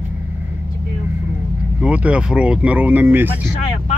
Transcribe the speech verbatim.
Вот и оффроуд на ровном месте. Большая